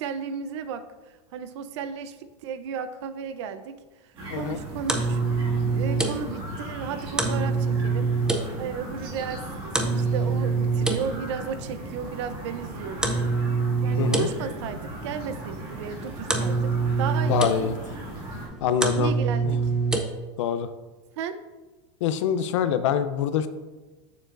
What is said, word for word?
Sosyalliğimize bak. Hani sosyalleştik diye güya kafeye geldik. Konuş konuş. E, konu bitti. Hadi fotoğraf çekelim. E, öbürü biraz işte o bitiriyor. Biraz o çekiyor. Biraz ben izliyorum. Yani konuşmasaydık, gelmeseydik buraya tutursaydık daha iyi. Daha iyi. Anladım. Niye geldik? Doğru. Sen? Ya şimdi şöyle, ben burada